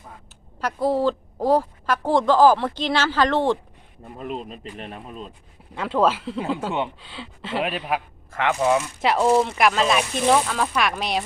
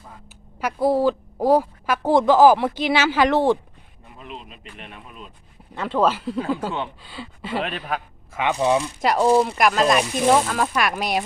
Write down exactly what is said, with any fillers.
ผักกูดโอ้ผักกูดบ่ออกเมื่อกี้น้ำฮารูดน้ำฮารูดมันเป็นเลยน้ำฮารูดน้ำท่วมน้ำท่วมเออได้ผักขาพร้อมจะโอมกับมะละขี้นกเอามาฝากแม่